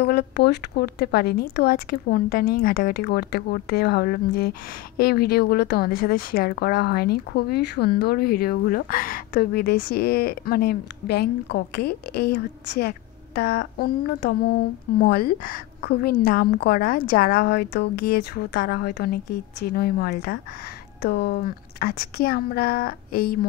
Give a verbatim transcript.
ওগুলো পোস্ট করতে পারিনি। তো আজকে ফোনটা নিয়ে ঘাটাঘাটি করতে করতে ভাবলাম যে এই ভিডিওগুলো তোমাদের সাথে শেয়ার করা হয়নি, খুবই সুন্দর ভিডিওগুলো। তো বিদেশে মানে ব্যাংককে এই হচ্ছে একটা অন্যতম মল, খুবই নাম করা, যারা হয়তো গিয়েছো তারা হয়তো অনেকেই চেনো এই মলটা। তো আজকে আমরা এই